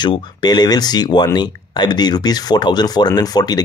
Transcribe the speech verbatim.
to pay level C one ni. I be the rupees four thousand four hundred forty the